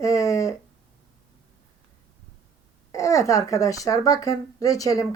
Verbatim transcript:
Ee, evet arkadaşlar bakın reçelim